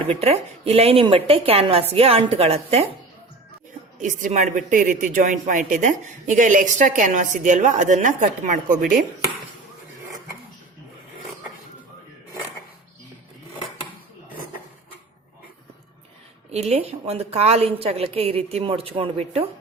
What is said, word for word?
ಬಿಟ್ರೆ ಈ ಲೈನಿಂಗ್ ಬಟ್ಟೆ ಕ್ಯಾನ್ವಾಸ್ಗೆ ಅಂಟ್ಕೊಳ್ಳುತ್ತೆ. ಇಸ್ತ್ರಿ ಮಾಡಿಬಿಟ್ಟು ಈ ರೀತಿ ಜಾಯಿಂಟ್ ಪಾಯಿಂಟ್ ಇದೆ. ಈಗ ಇಲ್ಲಿ ಎಕ್ಸ್ಟ್ರಾ ಕ್ಯಾನ್ವಾಸ್ ಇದೆಯಲ್ವಾ ಅದನ್ನ ಕಟ್ ಮಾಡ್ಕೋಬಿಡಿ. ಇಲ್ಲಿ ಒಂದು ಕಾಲು ಇಂಚ್ ಅಗಲಕ್ಕೆ ಈ ರೀತಿ ಮಡಚ್ಕೊಂಡ್ಬಿಟ್ಟು